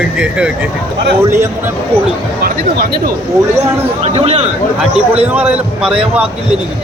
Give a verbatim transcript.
പൊളി എന്ന് പറയുമ്പോൾ പൊളി പറഞ്ഞിട്ടു പറഞ്ഞിട്ടു പൊളിയാണ് അടിപൊളിയാണ് അടിപൊളി എന്ന് പറയാൻ പറയാൻ വാക്കില്ല എനിക്ക്